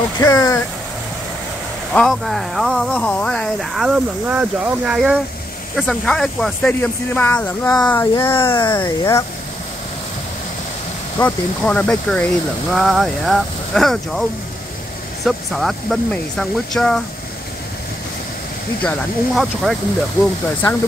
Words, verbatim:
OK， OK， 哦，我好嚟打都能啊，仲有嗌嘅，一上考一個 Stadium Cinema 能啊，耶耶，個點 Corner Bakery 能啊，耶，仲有 súp salad bánh mì sandwich á，呢就係冷空烤chocolate cũng được luôn, rồi sáng